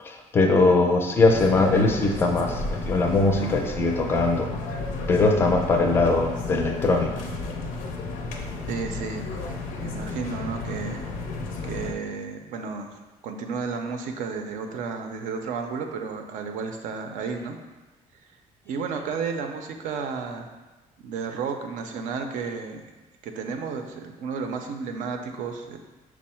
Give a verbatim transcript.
pero sí hace más, él sí está más metido en la música y sigue tocando, pero está más para el lado de electrónica. Sí, sí, me imagino, ¿no? Que, que, bueno, continúa la música desde otra, desde otro ángulo, pero al igual está ahí, ¿no? Y bueno, acá de la música de rock nacional que, que tenemos, uno de los más emblemáticos,